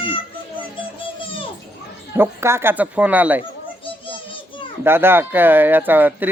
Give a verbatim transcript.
हो काकाचा फोन आलाय दादा याचा